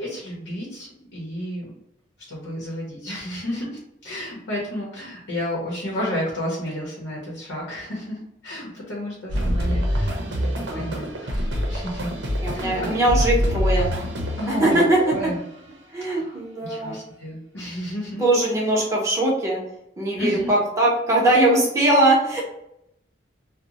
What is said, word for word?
Петь, любить и чтобы заводить. Поэтому я очень уважаю, кто осмелился на этот шаг, потому что сама я такой Не, у меня у меня уже их трое. Ой, ничего Да. себе. Тоже немножко в шоке. Не верю, Мгм. как так, когда я успела.